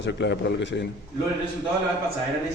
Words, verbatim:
Clave para lo que se viene. Los resultados de la vez pasada eran